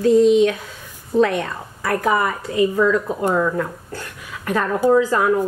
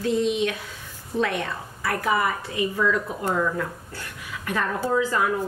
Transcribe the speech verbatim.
the layout. I got a vertical, or no, I got a horizontal